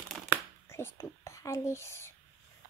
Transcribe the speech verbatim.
Crystal Palace.